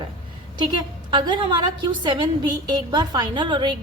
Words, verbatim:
ठीक है, अगर हमारा क्यू सेवन भी एक बार फाइनल और एक